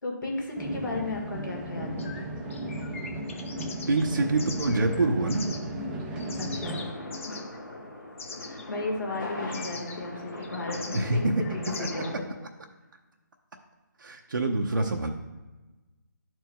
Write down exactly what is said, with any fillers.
तो pink city के बारे में आपका क्या ख्याल है? पिंक सिटी तो जयपुर हुआ ना। अच्छा, मैं ये सवाल ही पूछना चाहती हूँ कि भारत में पिंक सिटी किसे कहते हैं? चलो दूसरा सवाल।